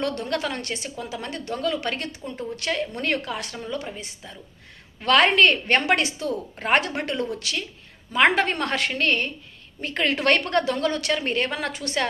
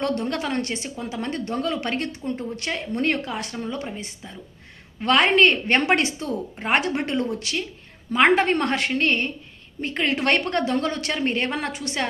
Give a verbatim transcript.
దొంగతనం చేసి కొంతమంది దొంగలు పరిగెత్తుకుంటూ వచ్చే ముని యొక్క ఆశ్రమంలో ప్రవేశిస్తారు. వారిని వెంబడిస్తూ రాజభటులు వచ్చి మాండవి మహర్షిని, ఇక్కడ ఇటువైపుగా దొంగలు వచ్చారు, మీరేమన్నా చూశారు